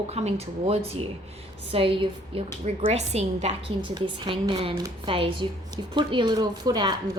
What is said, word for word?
coming towards you. So you've, you're regressing back into this hangman phase. You've, you've put your little foot out and